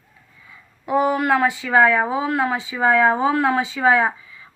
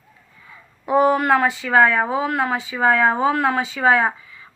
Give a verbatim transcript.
ఓం నమ శివాయ, ఓం నమ శివాయ, ఓం నమ శివాయ,